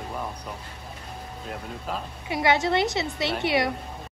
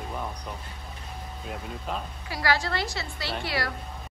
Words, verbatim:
well. So we have a new car. Congratulations. Thank, Thank you. you.